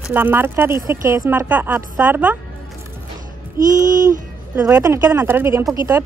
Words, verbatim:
La marca dice que es marca Absarva. Y les voy a tener que adelantar el video un poquito, ¿eh?